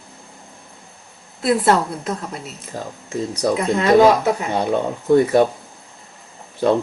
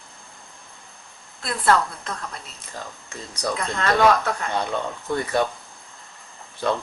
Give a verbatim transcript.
ตื่นเช้าขึ้นตัวครับวันนี้ครับตื่นเช้าขึ้นหาเลาะตัวค่ะหาเลาะคุยกับสอง